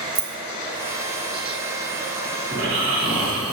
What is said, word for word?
(no speech)